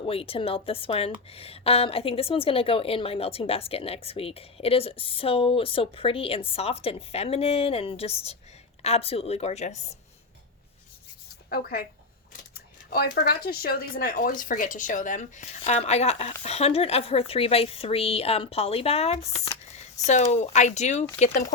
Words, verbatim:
wait to melt this one. Um, I think this one's gonna go in my melting basket next week. It is so, so pretty and soft and feminine and just absolutely gorgeous. Okay. Oh, I forgot to show these, and I always forget to show them. Um, I got a hundred of her three by three um, poly bags. So I do get them